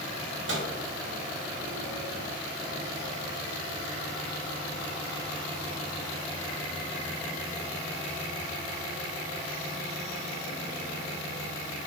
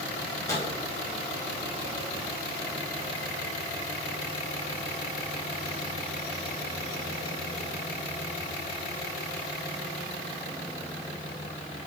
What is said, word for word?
(no speech)